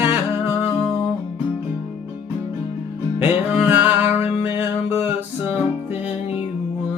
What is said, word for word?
And I remember something you